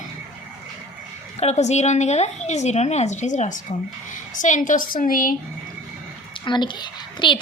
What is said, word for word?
ఇక్కడ ఒక జీరో ఉంది కదా, ఈ జీరోని యాజ్ ఇట్ ఈజ్ రాసుకోండి. సో ఎంత వస్తుంది మనకి? త్రీ